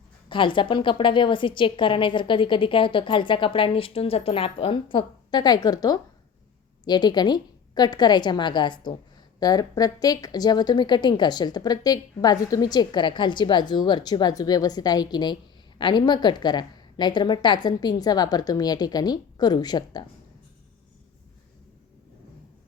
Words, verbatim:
खालचा पण कपडा व्यवस्थित चेक करा, नाही तर कधी कधी काय होतं खालचा कपडा निसटून जातो ना, आपण फक्त काय करतो या ठिकाणी कट करायच्या मागं असतो. तर प्रत्येक जेव्हा तुम्ही कटिंग करशाल तर प्रत्येक बाजू तुम्ही चेक करा, खालची बाजू वरची बाजू व्यवस्थित आहे की नाही, आणि मग कट करा. नाहीतर मग टाचन पिनचा वापर तुम्ही या ठिकाणी करू शकता.